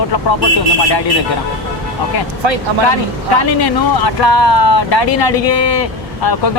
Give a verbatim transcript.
కోట్ల ప్రాపర్టీ ఉంది మా డాడీ దగ్గర. Okay fine. కానీ కానీ నేను అట్లా డాడీని అడిగే కొంత